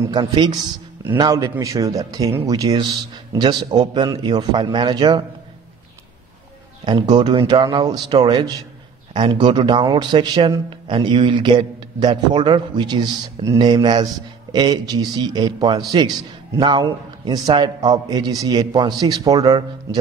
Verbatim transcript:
configs. Now let me show you that thing, which is just open your file manager and go to internal storage and go to download section, and you will get that folder which is named as A G C eight point six. Now inside of A G C eight point six folder, just